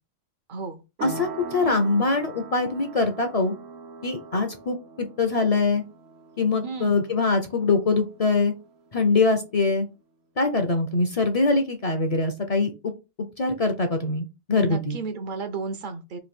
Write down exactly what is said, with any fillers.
हो. असा कुठचा रामबाण उपाय तुम्ही करता का हो? की आज खूप पित्त झालंय, की मग हं. अ, किंवा आज खूप डोकं दुखतंय, थंडी वाजतीये. काय करता मग तुम्ही? सर्दी झाली की काय वगैरे असं काही उप उपचार करता का तुम्ही घरगुती? नक्की मी तुम्हाला दोन सांगते.